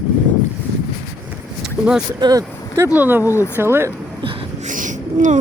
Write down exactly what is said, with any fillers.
У нас е, тепло на вулиці, але ну,